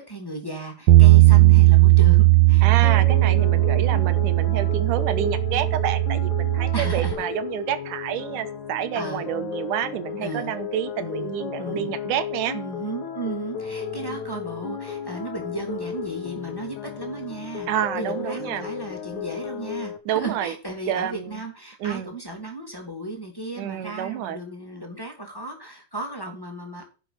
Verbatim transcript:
hay người già, cây xanh hay là môi trường? À, cái này thì mình nghĩ là mình thì mình theo thiên hướng là đi nhặt rác á bạn, tại vì mình thấy cái việc mà giống như rác thải, a, xả ra Ờ. ngoài đường nhiều quá thì mình hay có Ừ. đăng ký tình nguyện viên để mình đi Ừm. nhặt rác nè. Ừm hứm, ừm hứm. Cái đó coi bộ, ờ, nó bình dân giản dị vậy mà nó giúp ích lắm á nha. À, Đi dọn đúng, rác đúng hông nha. phải là chuyện dễ đâu nha. Đúng rồi, Tại vì ở Việt Nam ai ừm. cũng sợ nắng, sợ bụi này kia, mà Ừm, ra đúng ngoài rồi. đường lượm rác là khó khó có lòng mà mà mà